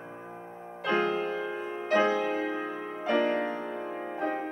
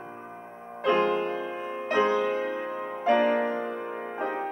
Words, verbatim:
(no speech)